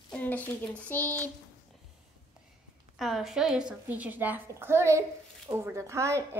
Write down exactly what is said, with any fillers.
And as you can see, I'll show you some features that I've included over the time.